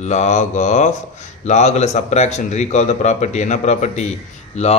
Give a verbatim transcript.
log of logல subtraction recall the property என்ன property log